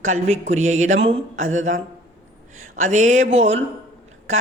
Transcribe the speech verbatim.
கல்விக்குரிய இடமும் அதுதான். அதேபோல்